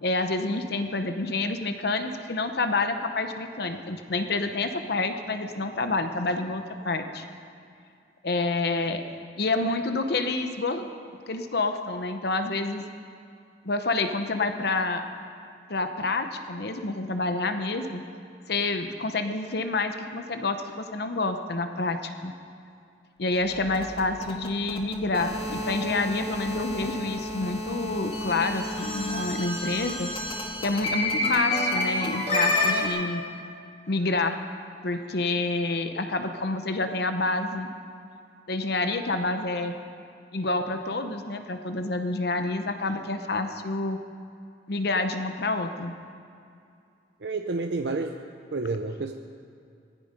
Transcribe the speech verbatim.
É, às vezes a gente tem, por exemplo, engenheiros mecânicos que não trabalham com a parte mecânica. Então, tipo, na empresa tem essa parte, mas eles não trabalham, trabalham em outra parte. É, e é muito do que eles, do que eles gostam, né? Então, às vezes, como eu falei, quando você vai para a prática mesmo, para trabalhar mesmo, você consegue dizer mais o que você gosta e o que você não gosta na prática. E aí acho que é mais fácil de migrar. E para engenharia, pelo menos eu vejo isso muito claro, assim, na empresa, é muito, é muito fácil, né, entre aspas, de migrar, porque acaba que como você já tem a base da engenharia, que a base é igual para todos, né, para todas as engenharias, acaba que é fácil migrar de uma para outra. E também tem várias, por exemplo, as pessoas,